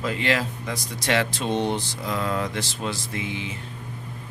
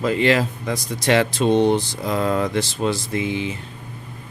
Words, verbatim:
But yeah, that's the T A D tools. Uh, this was the